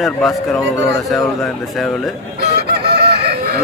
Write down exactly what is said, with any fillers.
பாஸ்கர் அவங்களோட சேவல் தான் இந்த சேவல்.